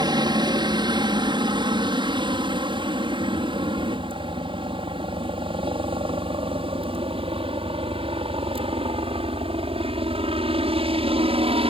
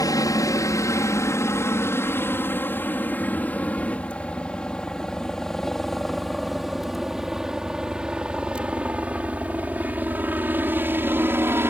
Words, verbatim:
(no speech)